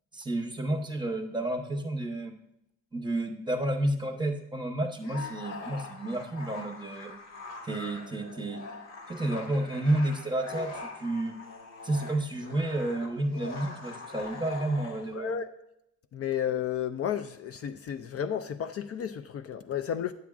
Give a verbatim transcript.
C'est justement, tu sais, le- d'avoir l'impression de, de, d'avoir la musique en tête pendant le match. Moi, c'est, pour moi, c'est le meilleur truc, genre en mode, euh, t'es, t'es, t'es, tu sais, t'es un peu dans ton monde, et cetera. Tu sais, tu, tu- tu sais, c'est comme si tu jouais euh, au rythme de la musique, tu vois, je trouve ça hyper agréable en mode, Ouais, euh, ouais. Mais euh, moi, je- c'est c'est vraiment, c'est particulier ce truc, hein. Ouais, ça me le